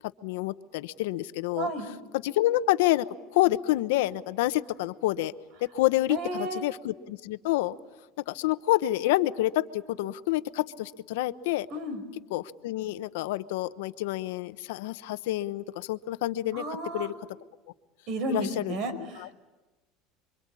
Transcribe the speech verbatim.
勝手に思ったりしてるんですけど、はい。なんか自分の中でなんかコーデ組んで、なんか何セットかのコーデ、で、コーデ売りって形で服売ったりすると、なんかそのコーデで選んでくれたっていうことも含めて価値として捉えて、うん。結構普通になんか割と、ま、いちまんえん、さははっせんえんとかそんな感じであね、買ってくれる方とかもあ、いるんでいらっしゃるっていうすね。のが